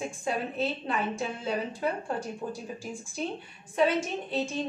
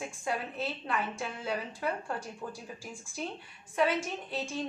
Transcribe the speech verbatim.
six, seven, eight, nine, ten, eleven, twelve, thirteen, fourteen, fifteen, sixteen, seventeen, eighteen,